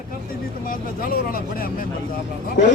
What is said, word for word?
करती नहीं तो बाद में झालो राणा बने मेंबर साहब